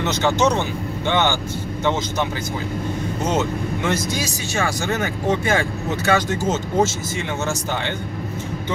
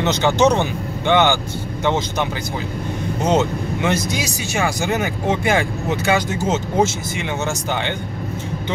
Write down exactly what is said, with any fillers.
немножко оторван, да, от того, что там происходит. Вот. Но здесь сейчас рынок опять, вот каждый год очень сильно вырастает.